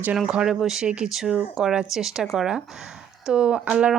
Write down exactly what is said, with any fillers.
যেন ঘরে বসে কিছু করার চেষ্টা করা। তো আল্লাহর